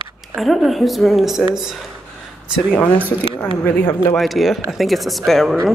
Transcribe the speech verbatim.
I don't know whose room this is, to be honest with you. I really have no idea. I think it's a spare room.